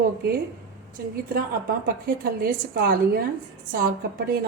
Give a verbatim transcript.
ਹੋ ਕੇ ਚੰਗੀ ਤਰ੍ਹਾਂ ਆਪਾਂ ਪੱਖੇ ਥੱਲੇ ਸੁਕਾ ਲਈਆਂ ਸਾਫ ਕੱਪੜੇ